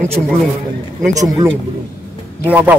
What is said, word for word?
Nchumbulung, Nchumbulung, Bumaba.